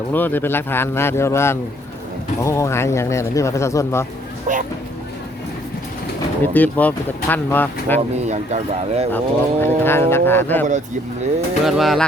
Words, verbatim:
ผมรู้ว่าเป็นหลักฐานนะเดี๋ยวร้านของของหายอย่างเนี้ยนี่มาประชาชนบ่มีตีบ่เป็นพันบ่บ่มีอย่างจังบาทเลยโอ้อันนี้ก็ได้หลักฐานเด้อเพื่อนว่า